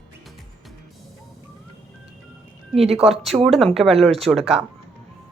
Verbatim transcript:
ഇനി ഇത് കുറച്ചുകൂടി നമുക്ക് വെള്ളം ഒഴിച്ചു കൊടുക്കാം.